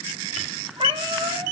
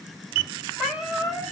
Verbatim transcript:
(no speech)